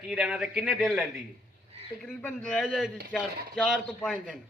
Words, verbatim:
ਕੀ ਰਹਿਣਾ ਤੇ ਕਿੰਨੇ ਦਿਨ ਲੈਂਦੀ? ਤਕਰੀਬਨ ਰਹਿ ਜਾਏ ਚਾਰ ਚਾਰ ਤੋਂ ਪੰਜ ਦਿਨ।